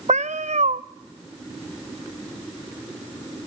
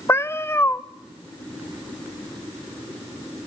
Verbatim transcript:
(no speech)